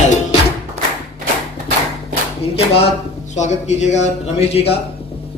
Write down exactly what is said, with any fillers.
इनके बाद स्वागत कीजिएगा रमेश जी का।